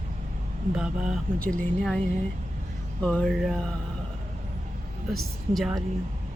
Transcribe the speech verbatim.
बाबा मुझे लेने आए हैं और बस जा रही हूँ।